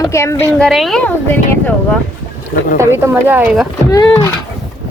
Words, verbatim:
Camping करेंगे उस दिन ऐसा होगा, तभी तो मजा आएगा।